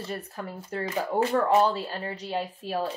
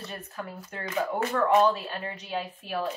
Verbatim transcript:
coming through, but overall the energy I feel